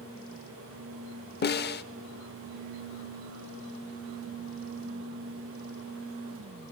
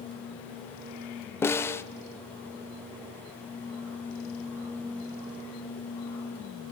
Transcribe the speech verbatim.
(no speech)